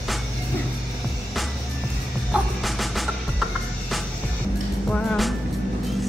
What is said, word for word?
Wow.